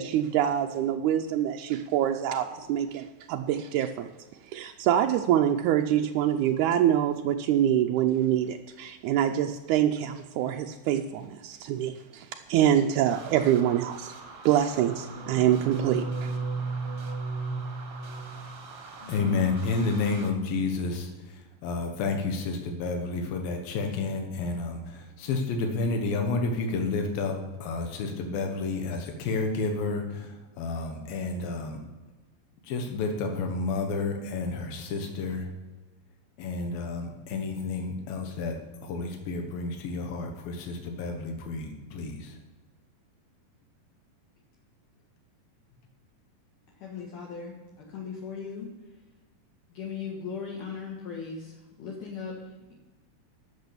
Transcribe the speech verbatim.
she does and the wisdom that she pours out is making a big difference. So I just want to encourage each one of you. God knows what you need when you need it. And I just thank him for his faithfulness to me and to everyone else. Blessings. I am complete. Amen. In the name of Jesus, uh, thank you, Sister Beverly, for that check-in. And um, Sister Divinity, I wonder if you could lift up uh, Sister Beverly as a caregiver um, and um, just lift up her mother and her sister and um, anything else that Holy Spirit brings to your heart for Sister Beverly, please. Heavenly Father, I come before you, giving you glory, honor, and praise, lifting up